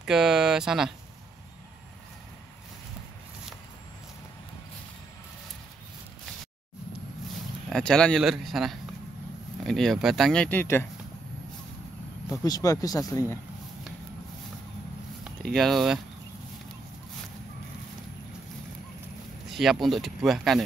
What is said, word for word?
ke sana. Nah, jalan ya lur ke sana. Ini ya batangnya ini udah bagus-bagus aslinya. Tinggal siap untuk dibuahkan ya.